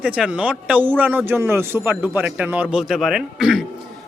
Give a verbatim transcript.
দেখতে চান নরটা উড়ানোর জন্য সুপার ডুপার একটা নর বলতে পারেন।